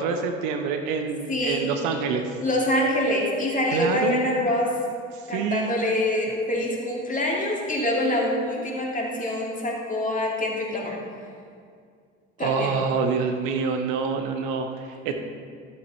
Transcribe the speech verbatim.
de septiembre en, en Los Sí, Ángeles. Los Ángeles, y sale Claro, Diana Ross sí. cantándole feliz cumpleaños, y luego en la última canción sacó a Kendrick Lamar, también. Oh, Dios mío, no, no, no. Et